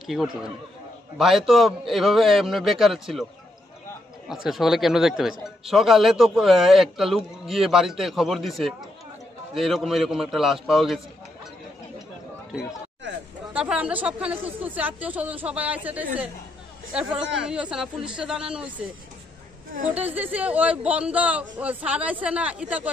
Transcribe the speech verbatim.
কি করতেছেন? ভাই তো এইভাবে বেকার ছিল। আজকে সকালে কেন দেখতে পেয়েছেন? সকালে তো একটা লোক গিয়ে বাড়িতে খবর দিছে যে এরকম এরকম একটা লাশ পাওয়া গেছে। ঠিক আছে। তারপর আমরা সবখানে খুঁজছি, আত্মীয় স্বজন সবাই আইসে টেছে, তারপরে কোনো ইয়ে হয়েছে না, পুলিশে জানানো হয়েছে, ফুটেজ দিছে, ওই বন্ধ সার আইসে না ইতা